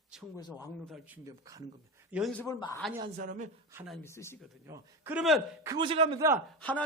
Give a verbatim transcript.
천국에서 왕노릇할 준비하고 가는 겁니다. 연습을 많이 한 사람을 하나님이 쓰시거든요. 그러면 그곳에 가면 하나님